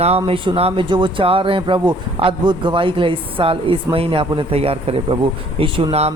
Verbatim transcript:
नाम यीशु नाम में जो वो चाह रहे हैं प्रभु अद्भुत गवाही के लिए इस साल इस महीने आप उन्हें तैयार करें प्रभु यीशु नाम